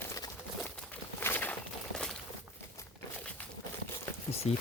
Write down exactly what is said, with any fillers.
สี